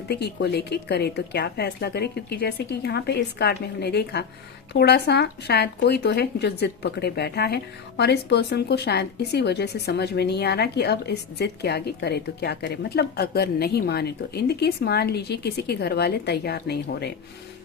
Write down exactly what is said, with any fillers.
की को लेके करे तो क्या फैसला करे, क्योंकि जैसे कि यहाँ पे इस कार्ड में हमने देखा थोड़ा सा शायद कोई तो है जो जिद पकड़े बैठा है और इस पर्सन को शायद इसी वजह से समझ में नहीं आ रहा कि अब इस जिद के आगे करे तो क्या करे। मतलब अगर नहीं माने तो इन केस मान लीजिए किसी के घर वाले तैयार नहीं हो रहे,